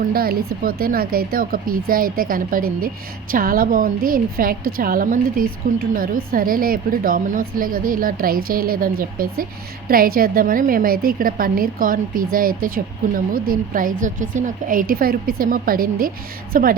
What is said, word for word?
ఉండా అలిసిపోతే నాకైతే ఒక పిజ్జా అయితే కనపడింది. చాలా బాగుంది. ఇన్ఫ్యాక్ట్ చాలామంది తీసుకుంటున్నారు. సరేలే ఎప్పుడు డామినోస్లే కదా ఇలా ట్రై చేయలేదని చెప్పేసి ట్రై చేద్దామని మేమైతే ఇక్కడ పన్నీర్ కార్న్ పిజ్జా అయితే చెప్పుకున్నాము. దీని ప్రైస్ వచ్చేసి నాకు ఎయిటీ ఫైవ్ రూపీస్ ఏమో పడింది. సో మా